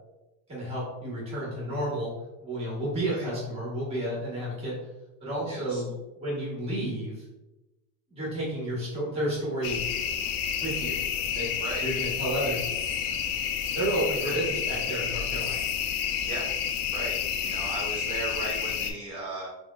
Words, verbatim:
Gonna help you return to normal. Well, you know, we'll be a Right. customer, we'll be a an advocate, but Yes. also when you leave, you're taking your sto their story with you, that Right. you're gonna tell others. They're open for business back there in North Carolina. Yeah, right. You know, I was there right when the, uh